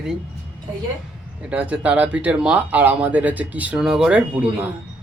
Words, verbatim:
এটা হচ্ছে তারাপীঠের মা আর আমাদের হচ্ছে কৃষ্ণনগরের বুড়ি মা।